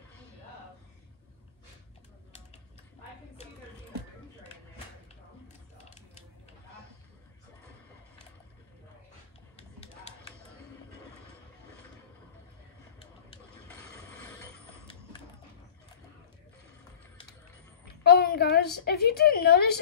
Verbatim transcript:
Oh, and guys, if you didn't notice,